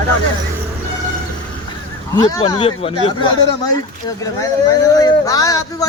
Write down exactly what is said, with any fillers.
Wave one, wave one, wave one.